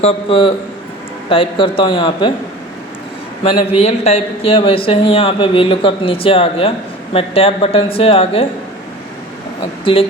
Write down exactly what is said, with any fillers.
Cup type करता हूँ। यहाँ पे मैंने वी एल टाइप किया, वैसे ही यहाँ पे वी लुकअप नीचे आ गया। मैं टैब बटन से आगे क्लिक